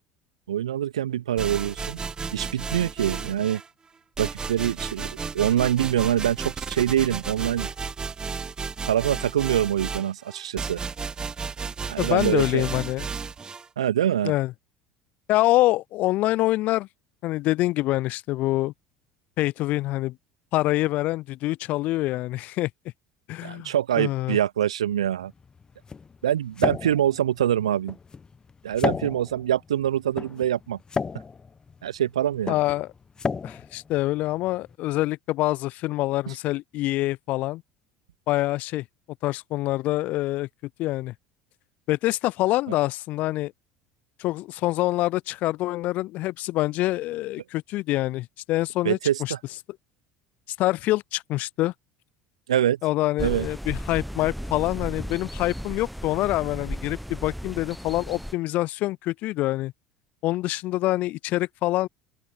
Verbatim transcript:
Oyun alırken bir para veriyorsun. İş bitmiyor ki. Yani rakipleri şey, online bilmiyorum. Hani ben çok şey değilim. Online tarafına takılmıyorum o yüzden açıkçası. Yani ben, ben de öyleyim şey. Hani. Ha değil mi? Evet. Ya o online oyunlar hani dediğin gibi hani işte bu pay to win hani parayı veren düdüğü çalıyor yani. Yani çok ayıp bir yaklaşım ya. Ben ben firma olsam utanırım abi. Yani ben firma olsam yaptığımdan utanırım ve yapmam. Her şey para mı yani? Aa, işte öyle ama özellikle bazı firmalar mesela E A falan bayağı şey o tarz konularda e, kötü yani. Bethesda falan da aslında hani çok son zamanlarda çıkardığı oyunların hepsi bence e, kötüydü yani. İşte en son Bethesda. Ne çıkmıştı? Starfield çıkmıştı. Evet. O da hani evet. bir hype mype falan hani benim hype'ım yoktu ona rağmen hani girip bir bakayım dedim falan optimizasyon kötüydü hani. Onun dışında da hani içerik falan